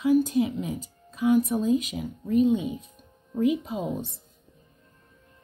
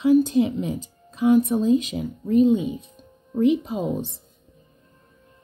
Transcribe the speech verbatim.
contentment, consolation, relief, repose,